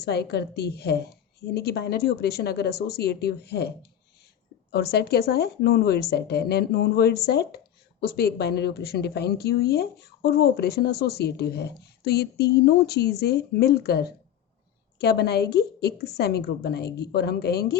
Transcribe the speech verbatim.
satisfy करती है, यानी कि बाइनरी ऑपरेशन अगर एसोसिएटिव है और सेट कैसा है, नॉन वॉइड सेट है, नॉन वॉइड सेट, उस पर एक बाइनरी ऑपरेशन डिफाइन की हुई है और वो ऑपरेशन एसोसिएटिव है, तो ये तीनों चीज़ें मिलकर क्या बनाएगी, एक सेमी ग्रुप बनाएगी और हम कहेंगे